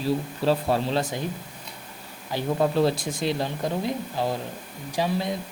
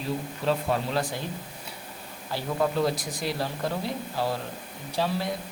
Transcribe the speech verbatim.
जो पूरा फार्मूला सहित। आई होप आप लोग अच्छे से लर्न करोगे और एग्ज़ाम में